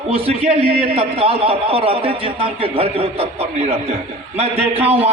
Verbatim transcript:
उसके लिए तत्काल तत्पर रहते, जितना के घर के लोग तत्पर नहीं रहते हैं। मैं देखा हूँ